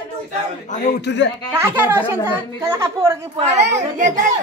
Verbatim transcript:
अरे उठ जा काय काय रोशन त्याला का पोरगी पोरगी